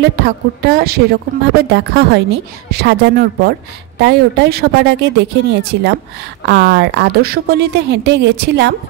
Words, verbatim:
ঠাকুরটা সেরকমভাবে দেখা হয়নি সাজানোর পর, তাই ওটাই সবার আগে দেখে নিয়েছিলাম। আর আদর্শপল্লীতে হেঁটে গেছিলাম